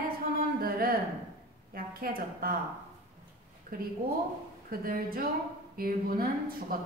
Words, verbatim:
선원들은 약해졌다. 그리고 그들 중 일부는 죽었다.